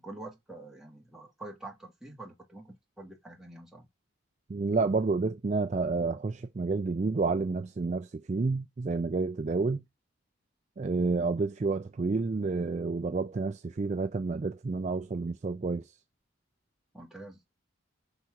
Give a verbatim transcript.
كل وقت يعني الفاضي بتاعك ترفيه، ولا كنت ممكن تستفاد بيه في حاجة تانية مثلا؟ لا، برضو قدرت ان انا أت- اخش في مجال جديد واعلم نفسي لنفسي فيه، زي مجال التداول. آه، قضيت فيه وقت طويل، آه، ودربت نفسي فيه لغايه ما قدرت ان انا اوصل لمستوى كويس. ممتاز.